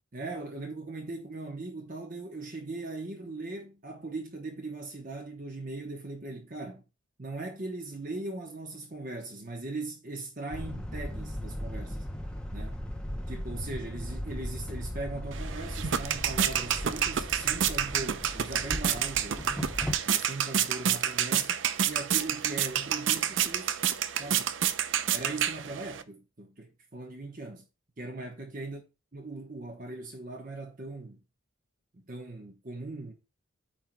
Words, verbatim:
É, eu eu lembro que eu comentei com meu amigo, tal, daí eu, eu cheguei a ir ler a política de privacidade do Gmail, daí eu falei para ele, cara, não é que eles leiam as nossas conversas, mas eles extraem tags das conversas, né? Tipo, ou seja, eles, eles, eles pegam a tua conversa, extraem palavras soltas, cinco ancores, eles já pegam uma live, cinco ancores na conversa, e aquilo que é o produto, eles, sabe? Era isso naquela época, tô, tô te falando de vinte anos, que era uma época que ainda o, o aparelho celular não era tão, tão comum,